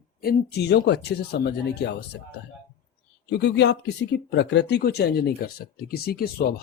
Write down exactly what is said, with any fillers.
इन चीज़ों को अच्छे से समझने की आवश्यकता है, क्यों क्योंकि आप किसी की प्रकृति को चेंज नहीं कर सकते, किसी के स्वभाव